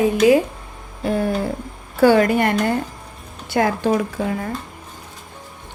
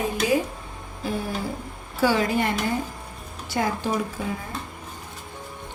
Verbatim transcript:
അതിൽ കേട് ഞാൻ ചേർത്ത് കൊടുക്കുകയാണ്.